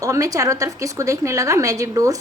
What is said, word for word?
अब मैं चारों तरफ किसको देखने लगा, मैजिक डोर्स